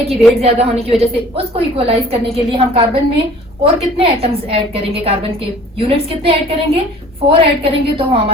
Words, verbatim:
की रेट ज्यादा होने की वजह से उसको इक्वलाइज करने के लिए हम कार्बन में और कितने एटम्स ऐड करेंगे, कार्बन के यूनिट्स कितने ऐड करेंगे, फोर ऐड करेंगे तो हम